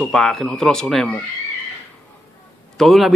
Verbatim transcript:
para que nosotros lo sonemos. Toda una